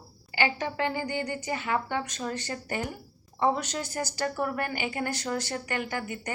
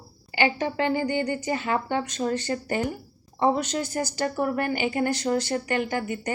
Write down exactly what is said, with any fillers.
একটা প্যানে দিয়ে দিচ্ছি হাফ কাপ সরিষার তেল। অবশ্যই চেষ্টা করবেন এখানে সরিষার তেলটা দিতে।